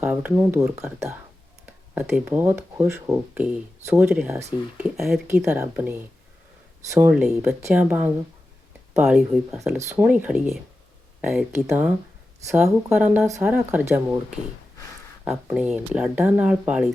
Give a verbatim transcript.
ਥਕਾਵਟ ਨੂੰ ਦੂਰ ਕਰਦਾ ਅਤੇ ਬਹੁਤ ਖੁਸ਼ ਹੋ ਕੇ ਸੋਚ ਰਿਹਾ ਸੀ ਕਿ ਐਤਕੀ ਤਾਂ ਰੱਬ ਨੇ ਸੁਣ ਲਈ, ਬੱਚਿਆਂ ਵਾਂਗ ਪਾਲੀ ਹੋਈ ਫਸਲ ਸੋਹਣੀ ਖੜੀ ਏ। ਐਤਕੀ ਤਾਂ ਸਾਹੂਕਾਰਾਂ ਦਾ ਸਾਰਾ ਕਰਜ਼ਾ ਮੋੜ ਕੇ ਆਪਣੇ ਲਾਡਾਂ ਨਾਲ ਪਾਲੀ